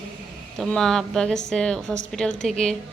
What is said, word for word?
তো মা আব্বা গেছে হসপিটাল থেকে